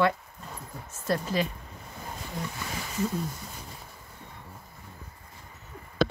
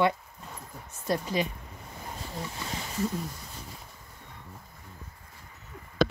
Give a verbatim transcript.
Ouais, s'il te plaît.